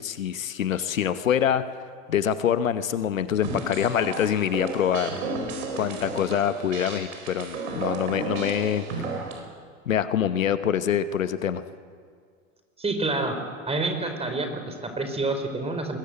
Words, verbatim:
Si, si, no, si no fuera de esa forma, en estos momentos empacaría maletas y me iría a probar cuánta cosa pudiera a México, pero no, no, me, no me, me da como miedo por ese, por ese tema. Sí, claro. A mí me encantaría porque está precioso y tengo unas